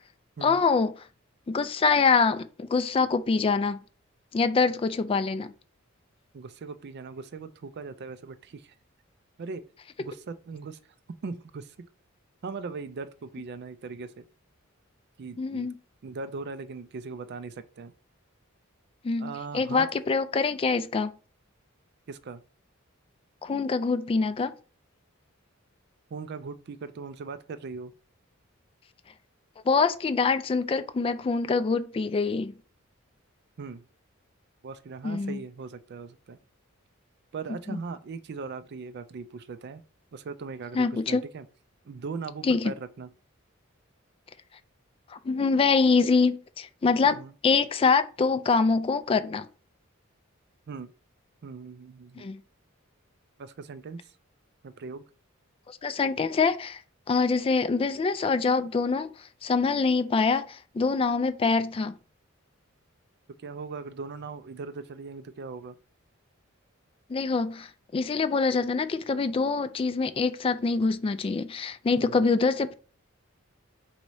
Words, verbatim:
हम्म। ओह, गुस्सा या गुस्सा को पी जाना या दर्द को छुपा लेना। गुस्से को पी जाना, गुस्से को थूका जाता है वैसे, बट ठीक है। अरे, गुस्सा गुस्से गुस्से को, हाँ मतलब वही दर्द को पी जाना एक तरीके से, कि हम्म। दर्द हो रहा है लेकिन किसी को बता नहीं सकते हैं। हम्म। आ, एक हाथ। वाक्य प्रयोग करें क्या इसका? किसका? खून का घूंट पीना का। खून का घुट पीकर तुम हमसे बात कर रही हो? बॉस की डांट सुनकर मैं खून का घूंट पी गई। हम्म। बॉस की, हाँ सही हम्म। है, हो सकता है, हो सकता है। पर अच्छा, हम्म। हाँ एक चीज़ और, आखिरी एक आखिरी पूछ लेते हैं, उसके बाद तुम एक आखिरी हाँ पूछना है, पूछो। ठीक है? दो नाभों पर ठीक है। पैर रखना। Very easy. मतलब हम्म। एक साथ दो कामों को करना। हम्म। हम्म। हम्म। हम्म। हम्म। हम्म। उसका सेंटेंस में प्रयोग। उसका सेंटेंस है अ, जैसे बिजनेस और जॉब दोनों संभल नहीं पाया, दो नाव में पैर था। तो क्या होगा अगर दोनों नाव इधर उधर चली जाएंगी, तो क्या होगा? देखो, इसीलिए बोला जाता है ना कि कभी दो चीज में एक साथ नहीं घुसना चाहिए, नहीं तो हम्म। कभी उधर से